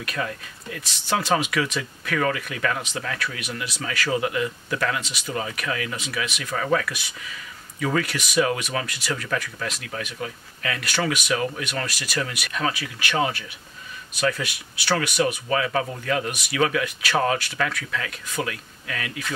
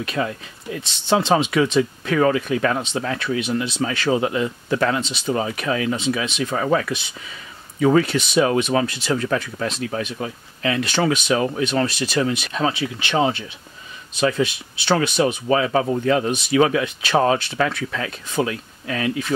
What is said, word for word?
Okay, it's sometimes good to periodically balance the batteries and just make sure that the, the balance is still okay and doesn't go too far away, because your weakest cell is the one which determines your battery capacity basically, and the strongest cell is the one which determines how much you can charge it. So if your strongest cell is way above all the others, you won't be able to charge the battery pack fully, and if you're